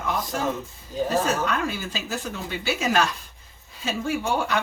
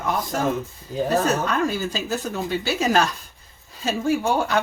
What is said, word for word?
Awesome. So, yeah. This is, I don't even think this is going to be big enough. And we, I've